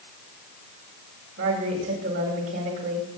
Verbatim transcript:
Marguerite said the letter mechanically.